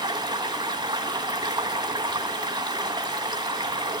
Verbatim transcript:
(no speech)